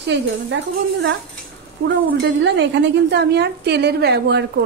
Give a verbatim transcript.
সেই জন্য দেখো বন্ধুরা পুরো উল্টে দিলাম। এখানে কিন্তু আমি আর তেলের ব্যবহার করব